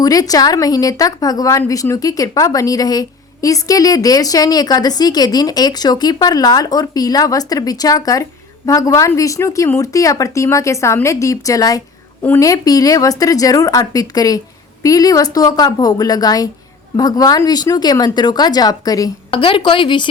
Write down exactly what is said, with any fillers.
पूरे चार महीने तक भगवान विष्णु की कृपा बनी रहे। इसके लिए देवशयनी एकादशी के दिन एक चौकी पर लाल और पीला वस्त्र बिछाकर भगवान विष्णु की मूर्ति या प्रतिमा के सामने दीप जलाएं। उन्हें पीले वस्त्र जरूर अर्पित करें। पीली वस्तुओं का भोग लगाएं। भगवान विष्णु के मंत्रों का जाप करें। अगर कोई विशेष